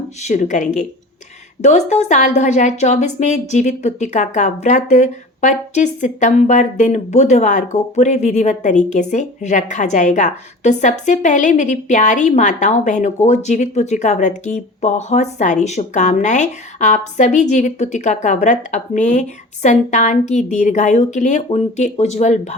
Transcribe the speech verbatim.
शुरू करेंगे। दोस्तों, साल दो हज़ार चौबीस में जीवित पुत्रिका का व्रत पच्चीस सितंबर दिन बुधवार को पूरे विधिवत तरीके से रखा जाएगा। तो सबसे पहले मेरी प्यारी माताओं बहनों को जीवित पुत्रिका व्रत की बहुत सारी शुभकामनाएं। आप सभी जीवित पुत्रिका का व्रत अपने संतान की दीर्घायु के लिए, उनके उज्जवल